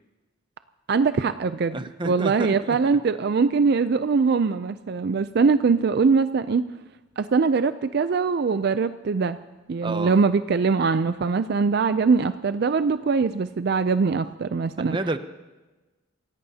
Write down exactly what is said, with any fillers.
عندك حق بجد والله، هي فعلا تبقى ممكن هي ذوقهم هم مثلا، بس انا كنت بقول مثلا ايه، اصل انا جربت كذا وجربت ده، يعني اللي اه. هما بيتكلموا عنه، فمثلا ده عجبني اكتر، ده برضو كويس بس ده عجبني اكتر مثلا. نقدر